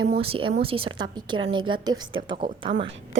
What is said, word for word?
emosi-emosi serta pikiran negatif setiap tokoh utama.